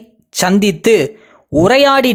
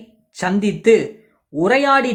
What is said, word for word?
சந்தித்து உரையாடி